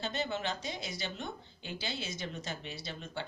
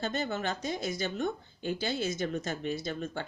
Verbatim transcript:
থাকবে এবং রাতে এইচ ডাব্লিউ এইটাই এইচ ডাব্লিউ থাকবে, এইচ ডাব্লিউ